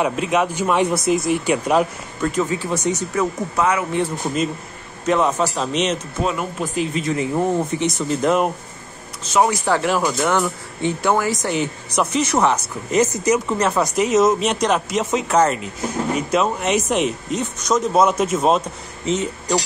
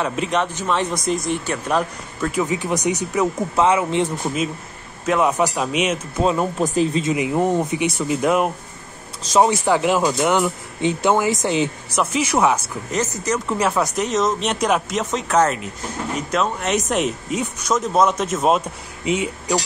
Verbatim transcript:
Obrigado demais vocês aí que entraram, porque eu vi que vocês se preocuparam mesmo comigo pelo afastamento. Pô, não postei vídeo nenhum, fiquei sumidão, só o Instagram rodando. Então é isso aí, só fiz churrasco. Esse tempo que eu me afastei, eu, minha terapia foi carne. Então é isso aí, e show de bola, tô de volta. E eu